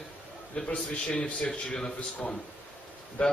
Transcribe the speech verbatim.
для просвещения всех членов ИСККОН.